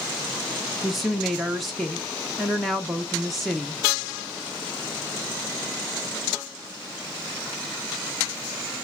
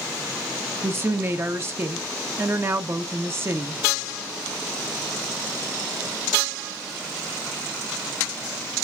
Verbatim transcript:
We soon made our escape and are now both in the city.